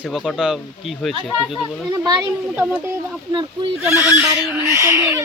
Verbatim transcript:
সেবা কটা কি হয়েছে একটু যদি বলেন? মানে বাড়ি মোটামুটি আপনার কুড়িটা মতন বাড়ি মানে চলিয়ে